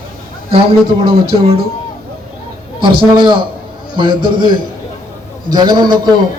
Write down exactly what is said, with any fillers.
ఫ్యామిలీతో కూడా వచ్చేవాడు. పర్సనల్గా మా ఇద్దరిది జగనన్నకు